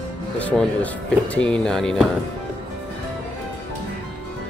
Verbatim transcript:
This one is fifteen ninety-nine.